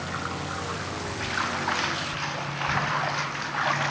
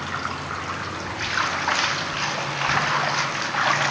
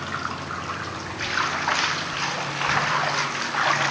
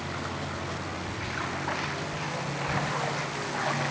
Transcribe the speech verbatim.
(no speech)